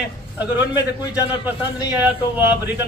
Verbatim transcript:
अगर उनमें से कोई चैनल पसंद नहीं आया तो वो आप रिटर्न